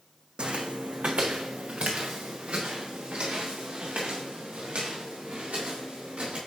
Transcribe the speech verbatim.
(no speech)